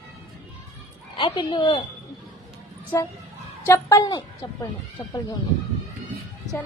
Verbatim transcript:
आ पिल्लू चल चप्पल नहीं चप्पल नहीं चप्पल घेऊन चल